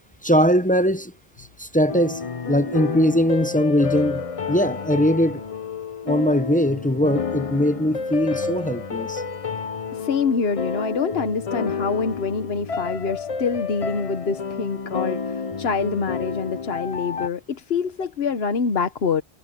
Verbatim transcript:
Child marriage status like increasing in some region. Yeah, I read it on my way to work. It made me feel so helpless. Same here, you know. I don't understand how in twenty twenty-five we are still dealing with this thing called child marriage and the child labor. It feels like we are running backward.